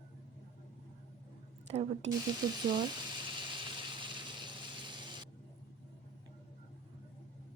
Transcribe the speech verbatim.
তারপর দিয়ে দেবো জল।